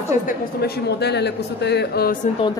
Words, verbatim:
Aceste costume și modelele cusute uh, sunt o